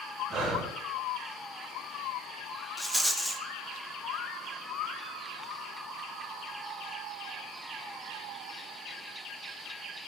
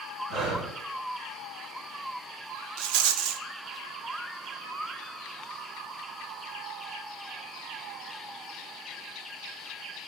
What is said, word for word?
(no speech)